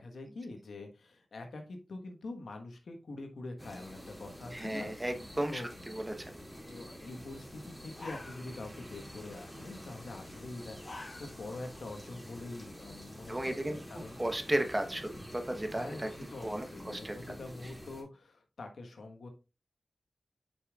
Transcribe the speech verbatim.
দেখা যায় কি যে একাকিত্ব কিন্তু মানুষকে কুড়ে, কুড়ে খায় এমন একটা কথা আছে হ্যাঁ, না? একদম তো সত্যি বলেছেন। তো এই পরিস্থিতি থেকে আপনি যদি কাউকে বের করে আনেন তাহলে আসলেই এটা খুব বড় একটা অর্জন বলেই আ মনে এবং এটা হবে। কিন্তু খুব কারণ কষ্টের কাজ। সত্যি কথা যেটা, হ্যাঁ, এটা সে তো কিন্তু অনেক অবশ্যই। কষ্টের কাজ। প্রতিটা মুহূর্ত তাকে সঙ্গ